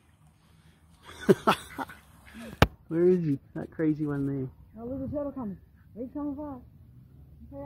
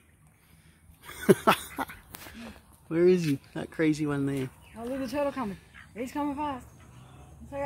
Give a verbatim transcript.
Where is he? That crazy one there. Oh, look at the turtle coming. He's coming fast.